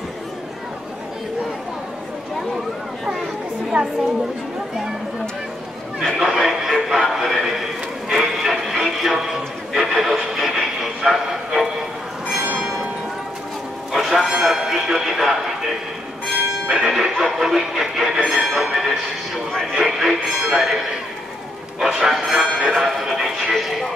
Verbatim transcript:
Nel nome del Padre e del Figlio e dello Spirito Santo. Osanna, figlio di Davide, benedetto colui che viene nel nome del Signore e il Re di Israele. Osanna nell'alto dei cieli.